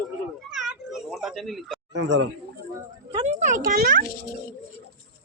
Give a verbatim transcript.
ধরো